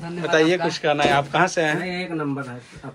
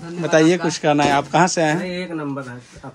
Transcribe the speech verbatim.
बताइए कुछ कहना है, आप कहाँ से आए हैं? एक नंबर है।